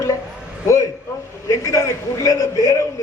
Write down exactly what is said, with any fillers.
ಕುರ್ಲೆ ಓಯ್ ಎಂಕದಾನೆ ಕುರ್ಲೆದ ಬೇರೆ ಉಂಟು